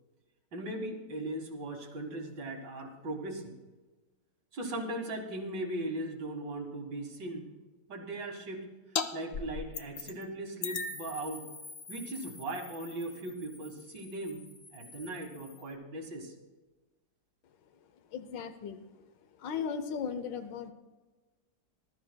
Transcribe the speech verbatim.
And maybe aliens watch countries that are progressing. So sometimes I think maybe aliens don't want to be seen, but they are shipped like light accidentally slip out, which is why only a few people see them at the night or quiet places. Exactly. I also wonder about